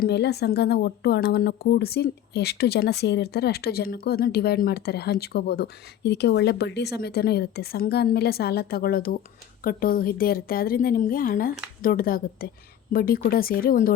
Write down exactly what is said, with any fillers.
ಆಮೇಲೆ ಸಂಘದ ಒಟ್ಟು ಹಣವನ್ನು ಕೂಡಿಸಿ ಎಷ್ಟು ಜನ ಸೇರಿರ್ತಾರೆ ಅಷ್ಟು ಜನಕ್ಕೂ ಅದನ್ನು ಡಿವೈಡ್ ಮಾಡ್ತಾರೆ, ಹಂಚ್ಕೋಬೋದು. ಇದಕ್ಕೆ ಒಳ್ಳೆ ಬಡ್ಡಿ ಸಮೇತನೂ ಇರುತ್ತೆ. ಸಂಘ ಅಂದಮೇಲೆ ಸಾಲ ತಗೊಳ್ಳೋದು ಕಟ್ಟೋದು ಇದ್ದೇ ಇರುತ್ತೆ, ಅದರಿಂದ ನಿಮಗೆ ಹಣ ದೊಡ್ಡದಾಗುತ್ತೆ. ಬಡ್ಡಿ ಕೂಡ ಸೇರಿ ಒಂದು